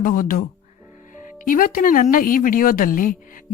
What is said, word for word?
ಬಹುದು. ಇವತ್ತಿನ ನನ್ನ ಈ ವಿಡಿಯೋದಲ್ಲಿ